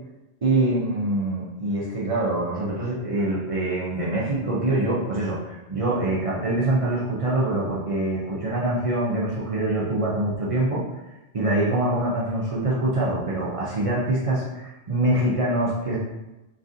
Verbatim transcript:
Y, mm, y es que, claro, nosotros el, de, de México, tío, yo, pues eso, yo eh, Cartel de Santa lo he escuchado, pero porque escuché una canción que me sugirió YouTube hace mucho tiempo, y de ahí como alguna canción suelta he escuchado, pero así de artistas mexicanos que